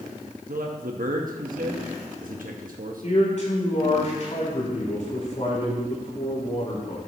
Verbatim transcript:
No, the birds instead? Does it check the scores? You have two large hybrid eagles with flying into the coral water bucket.